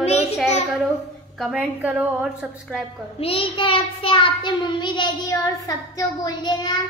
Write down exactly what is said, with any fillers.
Share करो, comment करो और सब्सक्राइब करो। मेरी तरफ से आपके मम्मी डैडी और सबको बोल देना